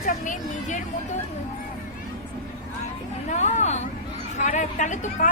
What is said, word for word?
মেয়ে নিজের মতন না সারা, তাহলে তো